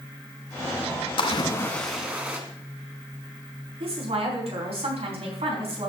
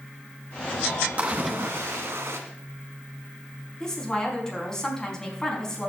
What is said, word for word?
This is why other turtles sometimes make fun of a slow